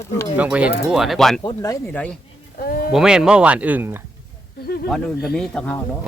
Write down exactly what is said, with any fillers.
ต้องไปเห็นผัวได้หวานคนได้นี่ได้บ่แม่นบ่หวานอึ่งหวานอึ่งก็มีต่างหากเนาะ